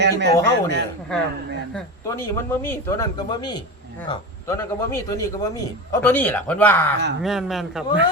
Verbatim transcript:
ตัวเฮานี่ตัวนี้มันบ่มีตัวนั้นก็บ่มีตัวนั้นก็บ่มีตัวนี้ก็บ่มีเอาตัวนี้ล่ะเพิ่นว่าแม่นๆครับ